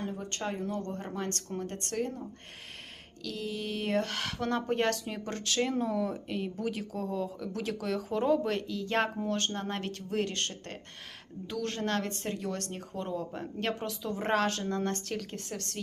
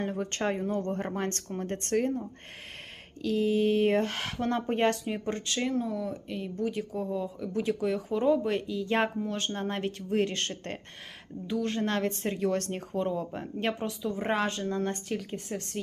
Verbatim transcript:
Вивчаю нову германську медицину, і вона пояснює причину будь-якого, будь-якої хвороби і як можна навіть вирішити дуже навіть серйозні хвороби. Я просто вражена, настільки все в світі